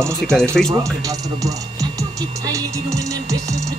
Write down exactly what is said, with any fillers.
música de Facebook.